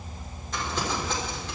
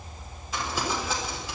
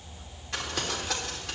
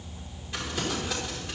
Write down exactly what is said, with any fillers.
(no speech)